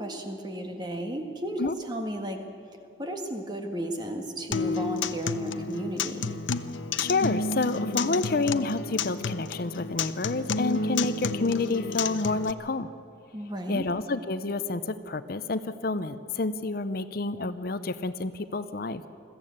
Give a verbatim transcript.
Question for you today. Can you just tell me, like, what are some good reasons to volunteer in your community? Sure. So, volunteering helps you build connections with neighbors and can make your community feel more like home. It Right. also gives you a sense of purpose and fulfillment since you are making a real difference in people's lives.